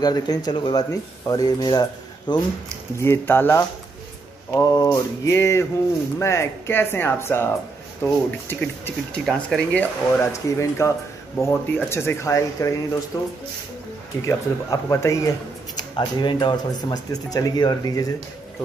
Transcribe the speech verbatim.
घर देखते हैं, चलो कोई बात नहीं। और ये मेरा रूम, ये ताला, और ये हूँ मैं। कैसे हैं आप सब? तो डिक्टिक डिक्टिक डिक्टिक डांस करेंगे और आज के इवेंट का बहुत ही अच्छे से खाए करेंगे दोस्तों, क्योंकि आप आपको पता ही है आज इवेंट और थोड़ी सी मस्ती वस्ती चलेगी और डीजे से